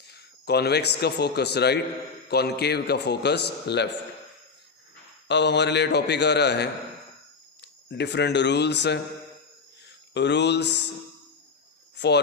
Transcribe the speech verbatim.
Convex का focus right, concave का focus left. अब हमारे लिए टॉपिक आ रहा है डिफरेंट रूल्स रूल्स फॉर